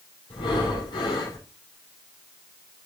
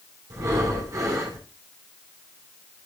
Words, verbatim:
(no speech)